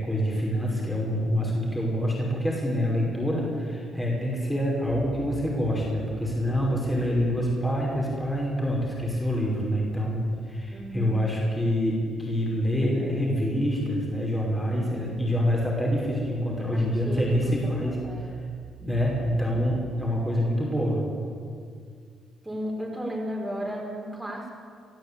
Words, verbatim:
coisa de finanças, que é um, um assunto que eu gosto, né? Porque assim, né, a leitura é, tem que ser algo que você gosta, né? Porque senão você lê línguas párias, pá, e pronto, esqueceu o livro, né? Então, eu acho que, que ler, né, revistas, né, jornais, né, e jornais está até difícil de encontrar hoje em dia, não sei nem se faz, né? Então, é uma coisa muito boa. Sim, eu tô lendo agora um clássico